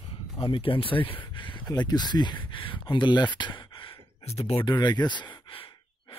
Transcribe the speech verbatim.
army campsite. Like you see on the left is the border, I guess.